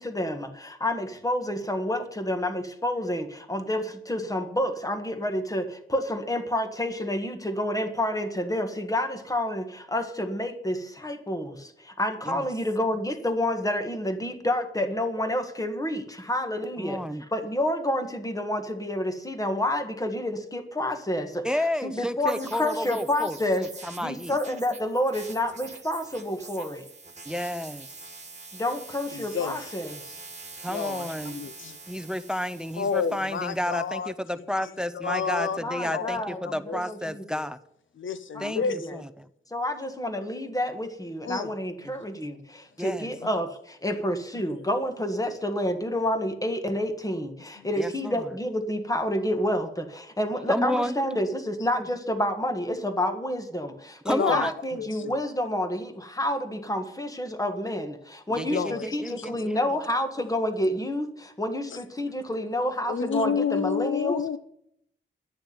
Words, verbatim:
to them. I'm exposing some wealth to them. I'm exposing on them to some books. I'm getting ready to put some impartation in you to go and impart into them. See, God is calling us to make disciples. I'm calling yes. you to go and get the ones that are in the deep dark that no one else can reach. Hallelujah. But you're going to be the one to be able to see them. Why? Because you didn't skip process. Hey, see, before you trust your process, be certain that the Lord is not responsible for it. Yes. Don't curse your process. Come on. He's refining. He's oh, refining, God. God. I thank you for the process, my God. Today, I thank you for the process, God. Listen. Thank you, Father. So I just want to leave that with you, and I want to encourage you to yes. get up and pursue. Go and possess the land. Deuteronomy eight and eighteen. It is yes, he Lord. that giveth thee power to get wealth. And Come understand on. this. This is not just about money. It's about wisdom. When Come God on. gives you wisdom on the, how to become fishers of men, when you strategically know how to go and get youth, when you strategically know how to go and get the millennials,